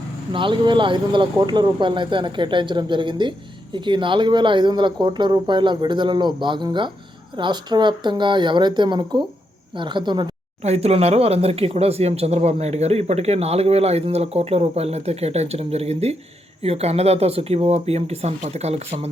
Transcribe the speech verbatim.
నాలుగు వేల ఐదు వందల కోట్ల రూపాయలను అయితే ఆయన కేటాయించడం జరిగింది. ఇక ఈ నాలుగు వేల ఐదు వందల కోట్ల రూపాయల విడుదలలో భాగంగా రాష్ట్ర వ్యాప్తంగా ఎవరైతే మనకు అర్హత ఉన్న రైతులు ఉన్నారో వారందరికీ కూడా సీఎం చంద్రబాబు నాయుడు గారు ఇప్పటికే నాలుగు వేల ఐదు వందల కోట్ల రూపాయలను అయితే కేటాయించడం జరిగింది. ఈ యొక్క అన్నదాత సుఖీభవ పీఎం కిసాన్ పథకాలకు సంబంధించి